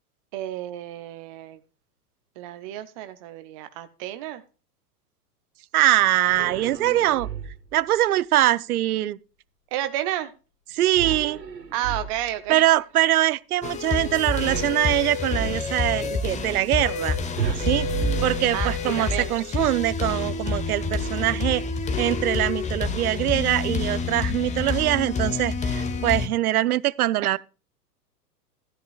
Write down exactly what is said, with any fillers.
Eh, la diosa de la sabiduría, Atena. Ay, ¿en serio? La puse muy fácil. ¿Era Atena? Sí, Ah, ok, pero, ok. pero es que mucha gente la relaciona a ella con la diosa de, de la guerra, ¿sí? Porque Ah, pues sí, como se también. confunde con como que el personaje entre la mitología griega y otras mitologías, entonces pues generalmente cuando la